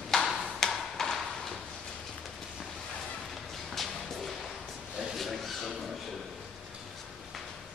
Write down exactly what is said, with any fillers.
Thank you. Thank you so much.